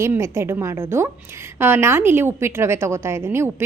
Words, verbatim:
Same method ಮಾಡೋದು. ನಾನಿಲ್ಲಿ ಉಪ್ಪಿಟ್ಟು ರವೆ ತೊಗೋತಾ ಇದ್ದೀನಿ. ಉಪ್ಪಿಟ್ಟು